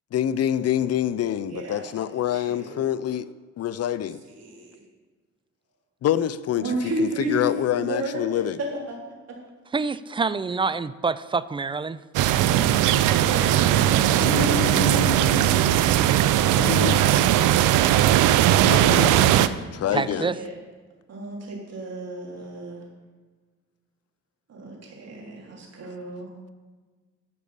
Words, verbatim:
Ding, ding, ding, ding, ding. But that's not where I am currently residing. Bonus points if you can figure out where I'm actually living. Please tell me you're not in buttfuck Maryland. Try Texas. Again. I'll take the... Okay, let's go...